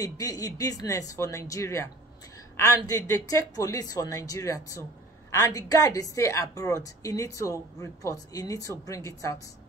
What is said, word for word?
a business for Nigeria, and they, they take police for Nigeria too, and the guy they stay abroad, he need to report, he need to bring it out.